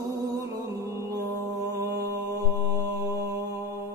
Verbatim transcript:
الله.